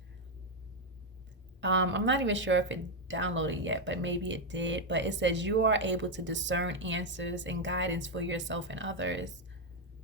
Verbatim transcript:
Um, I'm not even sure if it downloaded yet, but maybe it did. But it says you are able to discern answers and guidance for yourself and others.